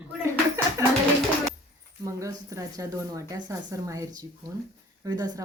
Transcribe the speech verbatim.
मंगळसूत्राच्या दोन वाट्या सासर माहेरची खून. रविदास